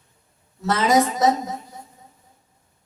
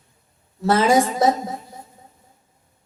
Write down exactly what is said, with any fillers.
માણસ બન